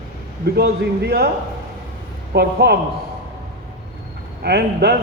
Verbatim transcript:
because India performs and does